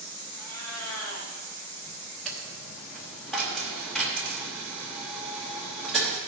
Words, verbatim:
(no speech)